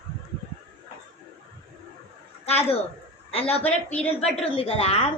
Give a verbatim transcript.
కాదు, లోపల peanut butter ఉంది కదా,